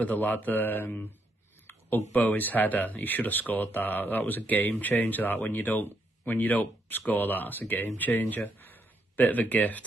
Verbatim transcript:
with a lad, um, Ugbo, his header, he should have scored that. That was a game changer. That when you don't when you don't score that, it's a game changer. Bit of a gift.